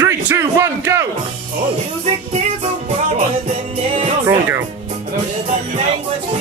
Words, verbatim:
Three, two, one, go! Oh. Music is a world within it. Go on, girl.